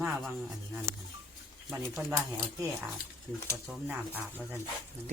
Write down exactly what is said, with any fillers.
มาวังอันนั้นบัดนี้เพิ่นว่าให้เอาเทอาบคือผสมน้ำอาบว่าซั่น